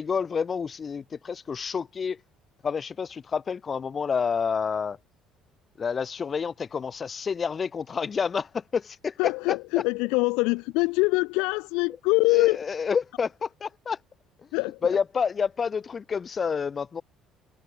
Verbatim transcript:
rigole vraiment, où t'es presque choqué. Je sais pas si tu te rappelles quand à un moment la, la, la surveillante elle commence à s'énerver contre un gamin. Et qui commence à dire mais tu me casses les couilles. Bah y a pas y a pas de truc comme ça euh, maintenant.